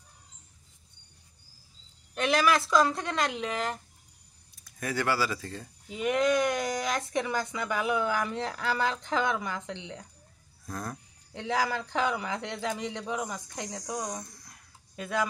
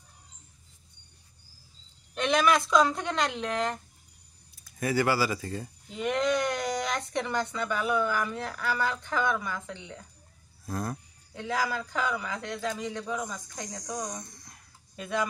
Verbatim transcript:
এলে মাছ কম থেকে নাড়লে এই যে বাজারে থেকে এ আজকের মাছ না ভালো আমি আমার খাওয়ার মাছ এলে হ্যাঁ এলে আমার খাওয়ার মাছ এই যে আমি এলে বড় মাছ খাই না তো এই যে